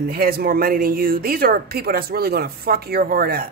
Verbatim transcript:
has more money than you. These are people that's really going to fuck your heart up.